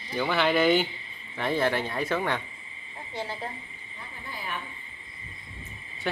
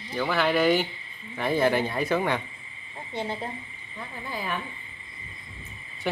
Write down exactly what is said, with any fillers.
Dụ má hai đi. Nãy giờ đòi nhảy xuống nè. Cắt gì nè cưng. Cắt này mấy hả?